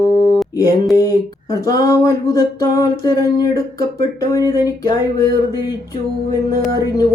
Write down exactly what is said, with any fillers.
എന്റെ കർത്താവ് അത്ഭുതത്താൽ തിരഞ്ഞെടുക്കപ്പെട്ടവനെ തനിക്കായി വേർതിരിച്ചു എന്ന് അറിഞ്ഞു.